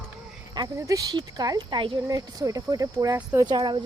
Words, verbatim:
এখন যেহেতু শীতকাল তাই জন্য একটু সোয়েটার ফোয়েটার পরে আসতে হচ্ছে। আর